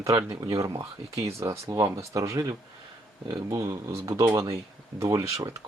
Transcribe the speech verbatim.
Центральний універмаг, який, за словами старожилів, був збудований доволі швидко.